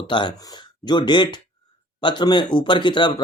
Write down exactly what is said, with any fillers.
होता है। जो डेट पत्र में ऊपर की तरफ